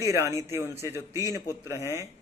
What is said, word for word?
रानी थे उनसे जो तीन पुत्र हैं